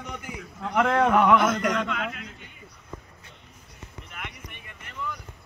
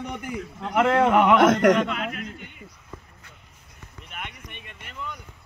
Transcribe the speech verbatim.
अरे